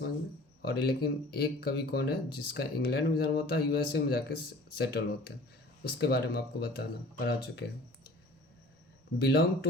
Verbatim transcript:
समझ में। और लेकिन एक कवि कौन है जिसका इंग्लैंड में जन्म होता है, यूएसए में जाके सेटल होते हैं, उसके बारे में आपको बताना पढ़ा चुके हैं। Belong to